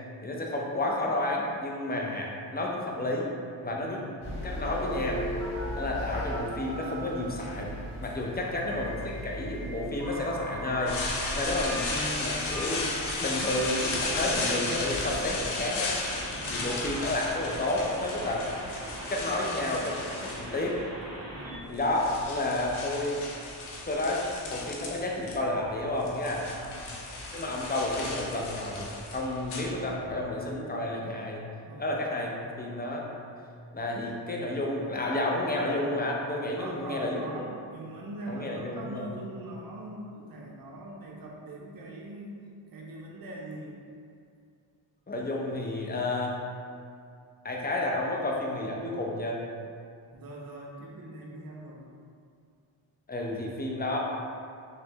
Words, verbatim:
thì nó sẽ không quá khó đoán, nhưng mà nó rất hợp lý và nó rất cách nói với nhau, nên là tạo cho bộ phim nó không có nhiều sạn. Mặc dù chắc chắn nếu mà mình xét kỹ bộ phim nó sẽ có sạn thôi, nên đó là kiểu bình thường hết là mình sẽ không xét khác. Bộ phim nó làm rất là tốt, nó rất là cách nói với nhau trực tiếp. Đó là tôi tôi nói bộ phim không có giá trị coi lại hiểu không nha. Nếu mà ông coi bộ phim một lần không biết được đâu, phải ông xin coi lại lại. Đó là cái này phim đó. Là gì cái nội dung à giờ không nghe nội dung hả? Tôi nghĩ nó nghe nội dung không nghe nội dung nó thể nó đề cập đến cái cái cái vấn đề gì? Nội dung thì uh, ai khái là ông có coi phim Người Vợ Cuối Cùng chưa? Rồi rồi cái phim này mình xem rồi. Ừ thì phim đó